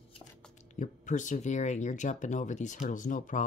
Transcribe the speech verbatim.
You're persevering. You're jumping over these hurdles, no problem.